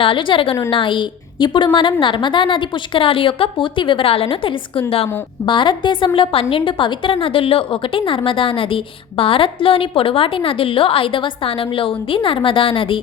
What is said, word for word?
పుష్కరాలు జరగనున్నాయి. ఇప్పుడు మనం నర్మదా నది పుష్కరాలు యొక్క పూర్తి వివరాలను తెలుసుకుందాము. భారతదేశంలో పన్నెండు పవిత్ర నదుల్లో ఒకటి నర్మదా నది. భారత్లోని పొడవాటి నదుల్లో ఐదవ స్థానంలో ఉంది నర్మదా నది.